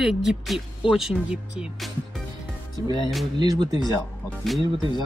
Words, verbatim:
Гибкие, очень гибкие. Тебя, лишь бы ты взял. Вот, лишь бы ты взял.